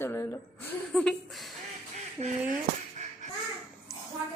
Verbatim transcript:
চলে এলো